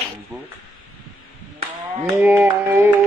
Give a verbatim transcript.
Whoa.